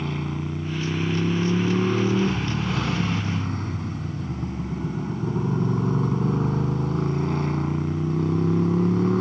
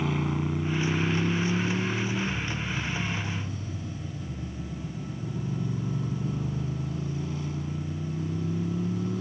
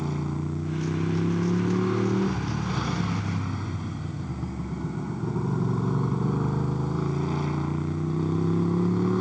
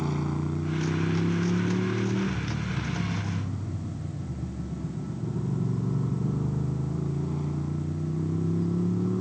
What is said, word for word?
(no speech)